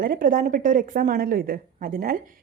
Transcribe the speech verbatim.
വളരെ പ്രധാനപ്പെട്ട ഒരു എക്സാം ആണല്ലോ ഇത്. അതിനാൽ